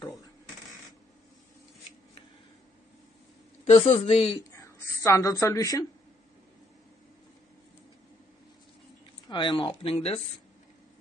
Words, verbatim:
control. This is the standard solution. I am opening this.